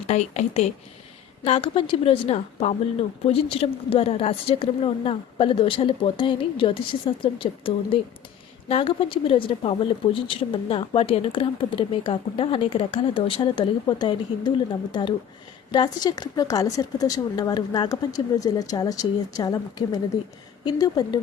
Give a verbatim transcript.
ఉంటాయి. అయితే నాగపంచమి రోజున పాములను పూజించడం ద్వారా రాశిచక్రంలో ఉన్న పలు దోషాలు పోతాయని జ్యోతిష శాస్త్రం చెప్తూ ఉంది. నాగపంచమి రోజున పాములను పూజించడం వలన వాటి అనుగ్రహం పొందడమే కాకుండా అనేక రకాల దోషాలు తొలగిపోతాయని హిందువులు నమ్ముతారు. రాశిచక్రంలో కాలసర్పదోషం ఉన్నవారు నాగపంచమి రోజు ఇలా చాలా చేయ చాలా ముఖ్యమైనది. హిందూ పండు